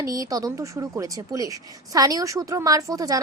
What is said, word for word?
নিয়ে তদন্ত শুরু করেছে পুলিশ। স্থানীয় সূত্র মারফত জানা